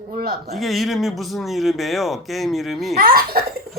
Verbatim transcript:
몰라. 이게 이름이 무슨 이름이에요? 게임 이름이